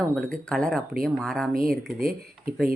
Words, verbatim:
உங்களுக்கு கலர் அப்படியே மாறாமையே இருக்குது. இப்போ